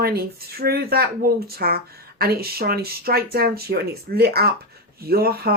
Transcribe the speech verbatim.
shining through that water, and it's shining straight down to you, and it's lit up your heart.